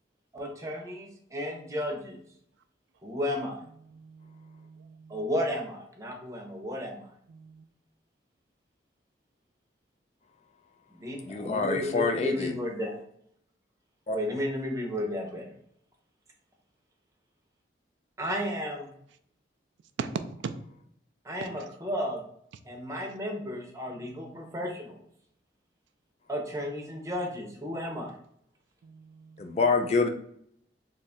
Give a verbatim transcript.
attorneys and judges. Who am I? Or what am I? Not who am I, what am I? They, you are a foreign agent. Wait, let me, let me reword that better. I am, I am a club, and my members are legal professionals, attorneys and judges. Who am I? The bar guild